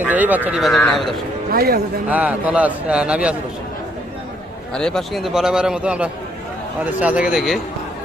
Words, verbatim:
এই বাচ্চাটি বাজে নামে দর্শক, হ্যাঁ তলা নামি আছে দর্শক। আর এই পাশে কিন্তু বরাবরের মতো আমরা আমাদের চা থেকে দেখি